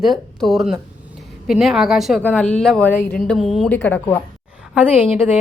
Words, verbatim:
ഇത് തോർന്ന് പിന്നെ ആകാശമൊക്കെ നല്ലപോലെ ഇരുണ്ട് മൂടി കിടക്കുക. അത് കഴിഞ്ഞിട്ട്